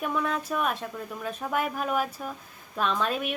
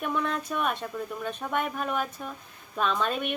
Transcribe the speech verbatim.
কেমন আছো? আশা করি তোমরা সবাই ভালো আছো। তো আমার এই ভিডিও